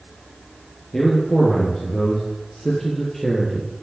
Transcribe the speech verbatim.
They were the forerunners of those Sisters of Charity